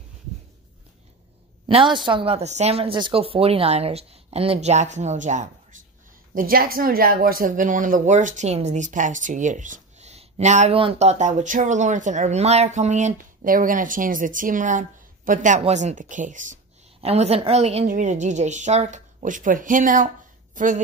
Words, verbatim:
Now let's talk about the San Francisco forty-niners and the Jacksonville Jaguars. The Jacksonville Jaguars have been one of the worst teams these past two years. Now everyone thought that with Trevor Lawrence and Urban Meyer coming in, they were going to change the team around, but that wasn't the case. And with an early injury to D J Chark, which put him out for the